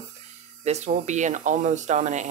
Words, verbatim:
This will be an almost dominant hand.